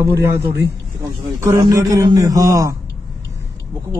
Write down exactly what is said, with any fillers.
बुरी हालत हो रही करने करने हाँ